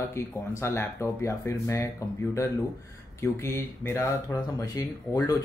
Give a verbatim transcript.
कि कौन सा लैपटॉप या फिर मैं कंप्यूटर लूँ, क्योंकि मेरा थोड़ा सा मशीन ओल्ड हो